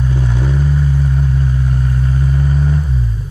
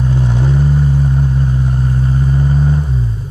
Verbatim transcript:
(no speech)